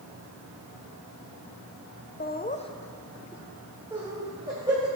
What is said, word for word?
(no speech)